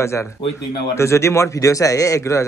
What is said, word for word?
হাজাৰ। ওই দুই মাহ তো যদি মোৰ ভিডিও চাই এঘাৰ হাজাৰ